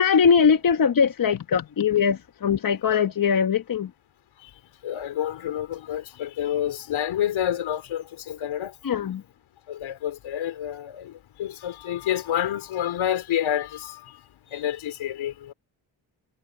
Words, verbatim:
Had any elective subjects like uh, E V S, some psychology or everything? So I don't remember much, but there was language. There was an option of choosing Kannada, Yeah. so that was there. Uh, elective subjects. Yes, once one where we had this energy saving.